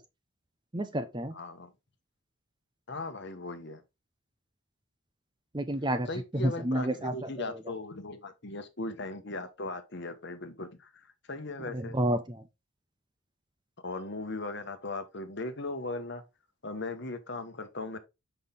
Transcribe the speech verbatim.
Miss करते हैं। हाँ। हाँ भाई वही है। लेकिन क्या कर सही सकते है हैं, भाई, समय के पुराने साथ दिनों की चलते याद रहेगा। तो लोग आती है, स्कूल टाइम की याद तो आती है भाई, बिल्कुल सही है अरे वैसे। बहुत यार। और मूवी वगैरह तो आप देख लो, वरना अ, मैं भी एक काम करता हूँ,